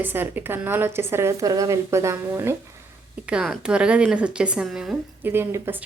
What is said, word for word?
వచ్చేసారు. ఇక అన్నోళ్ళు వచ్చేసారు కదా, త్వరగా వెళ్ళిపోదాము అని ఇక త్వరగా తినేసి వచ్చేసాం మేము. ఇదేంటి ఫస్ట్